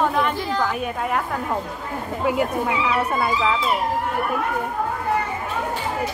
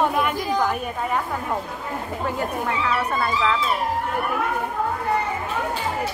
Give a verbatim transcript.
Oh, no, I didn't buy it. I asked them home. Bring it to my house and I wrap it. Thank you.